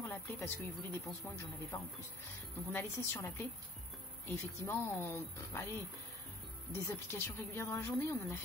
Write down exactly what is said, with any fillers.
l'appelé parce qu'il voulait des pansements et que j'en avais pas en plus. Donc on a laissé sur l'appelé. Et effectivement, on, allez, des applications régulières dans la journée, on en a fait